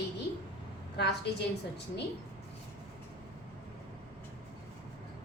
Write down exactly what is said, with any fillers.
ఇది cross designs వచ్చినాయి.